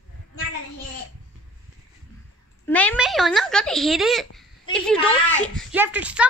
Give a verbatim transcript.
Not gonna hit it. Maybe you're not gonna hit it. Three if you times. don't, hit, you have to stop.